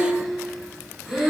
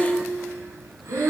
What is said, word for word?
(no speech)